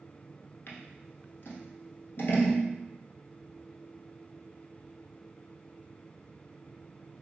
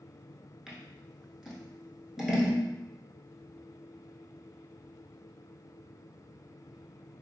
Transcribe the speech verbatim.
(no speech)